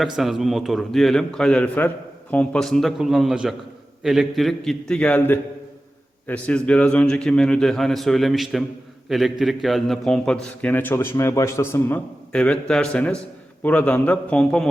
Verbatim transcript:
yapacaksanız bu motoru diyelim kalorifer pompasında kullanılacak. Elektrik gitti geldi. E siz biraz önceki menüde hani söylemiştim elektrik geldiğinde pompa gene çalışmaya başlasın mı? Evet derseniz buradan da pompa